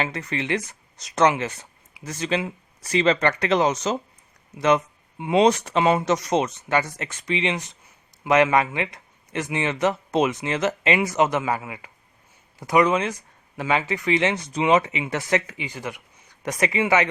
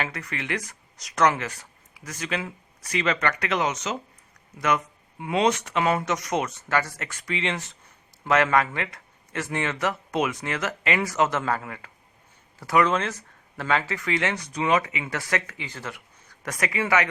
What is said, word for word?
magnetic field is strongest. This you can see by practical also. The most amount of force that is experienced by a magnet is near the poles, near the ends of the magnet. The third one is the magnetic field lines do not intersect each other. The second diagram